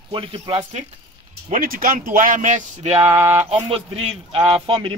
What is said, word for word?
quality plastic. When it comes to wire mesh, they are almost three, uh, four millimeters.